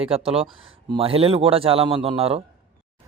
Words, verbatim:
నాయకత్వలో మహిళలు కూడా చాలామంది ఉన్నారు.